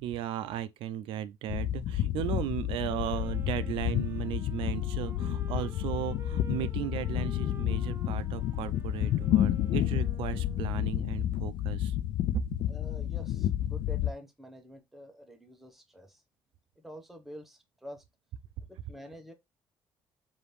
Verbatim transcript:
Yeah, I can get that. You know, m- uh, deadline management. So also, meeting deadlines is major part of corporate work. It requires planning and focus. Uh, yes, good deadlines management uh, reduces stress. It also builds trust with manager